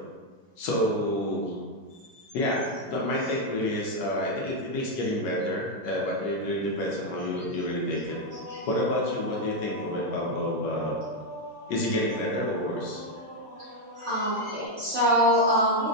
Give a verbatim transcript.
So yeah, the, my take really is uh, I think it, it is getting better, uh, but it really depends on how you you really take it. What about you? What do you think of it? Of, of uh, is it getting better or worse? Um, okay, so um,